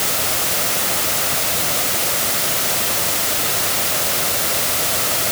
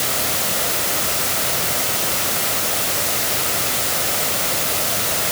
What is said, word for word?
(no speech)